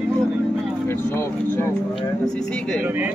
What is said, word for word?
Sì, sì, che